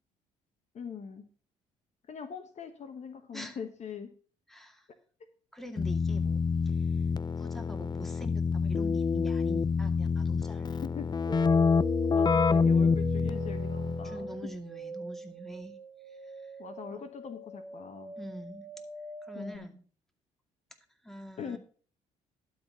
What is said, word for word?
음. 그냥 홈스테이처럼 생각하면 되지. 그래 근데 이게 뭐 후자가 뭐 못생겼다 뭐 이런 게 있는 게 아니니까 그냥 나도 후자를 나도 되게 얼굴 중요시 여기나 중, 보다. 너무 중요해 너무 중요해. 맞아, 얼굴 뜯어먹고 살 거야. 음 그러면은 음. 음